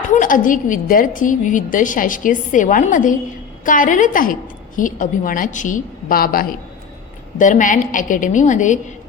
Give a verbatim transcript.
हून अधिक विद्यार्थी विविध शासकीय सेवांमध्ये कार्यरत आहेत ही अभिमानाची बाब आहे। दरम्यान अकॅडमीमध्ये